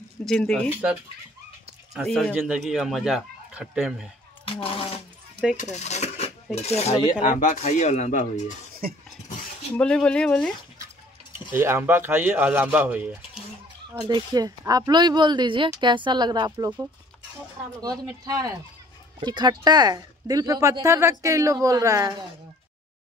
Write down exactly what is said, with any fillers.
जिंदगी असल, असल जिंदगी का मजा खट्टे में। हाँ देख रहे हैं, खाइए आंबा खाइए और लंबा होइए। बोलिए बोलिए बोलिए, ये आंबा खाइए और लंबा होइए। और देखिए आप लोग ही बोल दीजिए कैसा लग रहा है आप लोग को। बहुत मीठा है कि खट्टा है? दिल पे पत्थर रख के इन लोग बोल रहा है।